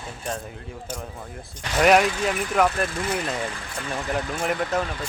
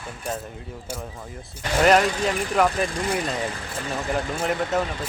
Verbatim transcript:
કેમ કે આ વિડીયો ઉતારવામાં આવ્યો છે. હવે આવી ગયા મિત્રો આપણે ડુંગળીના યાર્ડમાં. તમને હું પહેલાં ડુંગળી બતાવું ને પછી